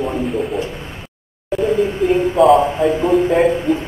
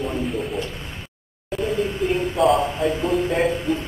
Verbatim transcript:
mundo po. Everything uh, I could test